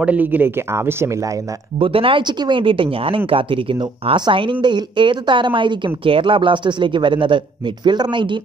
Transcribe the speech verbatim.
ലീഗിലേക്ക് ആവശ്യമില്ല എന്ന്. ബുധനാഴ്ചയ്ക്ക് വേണ്ടിയിട്ട് ഞാനും കാത്തിരിക്കുന്നു. ആ സൈനിങ് ഡേയിൽ ഏത് താരമായിരിക്കും കേരള ബ്ലാസ്റ്റേഴ്സിലേക്ക് വരുന്നത്? Midfielder nineteen